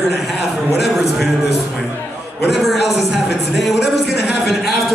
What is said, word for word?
and a half or whatever it's been at this point. Whatever else has happened today, whatever's gonna happen after